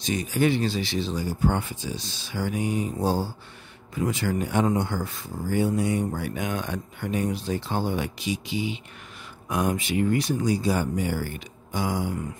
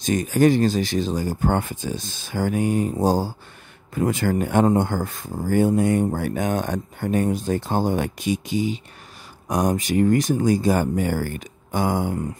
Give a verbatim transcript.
See, I guess you can say she's like a prophetess. Her name, well, pretty much her name, I don't know her real name right now. I, her name is, they call her like Kiki. Um, she recently got married. Um,